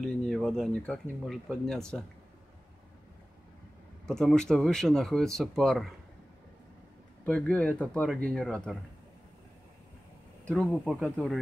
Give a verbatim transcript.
линии вода никак не может подняться, потому что выше находится пар. ПГ — это парогенератор, трубу, по которой